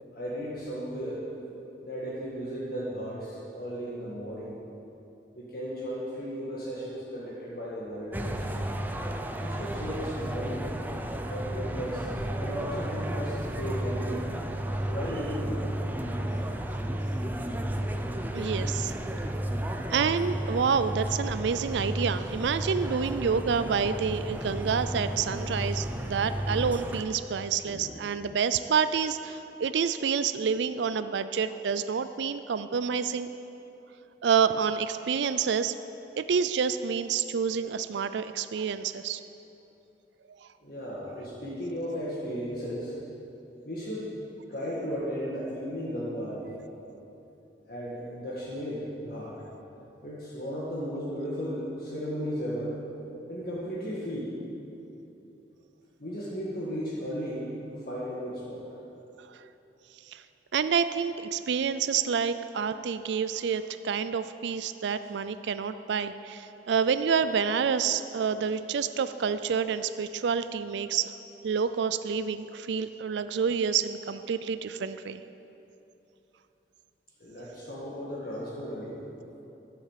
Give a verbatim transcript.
I read somewhere that if we visit the gods early in the morning, we can join free yoga sessions conducted by the night. It sounds very inspiring, but it does it also feels very empty. What do you think? Yes. And wow, that's an amazing idea. Imagine doing yoga by the Gangas at sunrise. That alone feels priceless. And the best part is, it is feels living on a budget does not mean compromising uh, on experiences. It is just means choosing a smarter experiences. Yeah, and speaking of experiences, we should try to attend the evening Ganga Aarti at Dakshmir Ghat. It's one of the most beautiful ceremonies ever and completely free. We just need to reach early to find a good spot. And I think experiences like Aarti gives it kind of peace that money cannot buy. Uh, when you are Benares, uh, the richest of culture and spirituality makes low cost living feel luxurious in completely different way. Let's talk about the transport again.